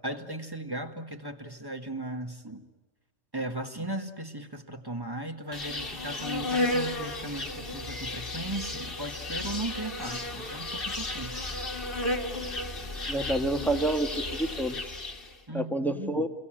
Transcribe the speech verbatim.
Aí tu tem que se ligar porque tu vai precisar de umas é, vacinas específicas para tomar e tu vai verificar também quais são os medicamentos que tu usa com frequência. Pode ter ou não ter efeito. Então, na verdade, eu vou fazer uma lista de todos. Para quando eu for